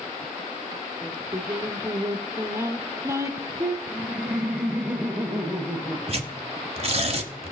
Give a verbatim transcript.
(no speech)